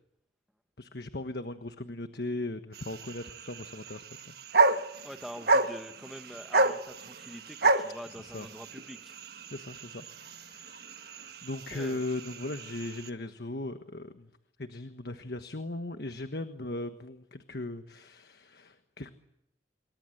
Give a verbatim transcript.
Parce que j'ai pas envie d'avoir une grosse communauté, de me faire reconnaître, tout ça, moi ça m'intéresse pas. Quoi. Ouais, t'as envie de quand même avoir ta tranquillité quand tu vas dans un endroit public. C'est ça, c'est ça. Donc, euh, donc voilà, j'ai les réseaux, euh, et j'ai mon affiliation, et j'ai même euh, bon, quelques, quelques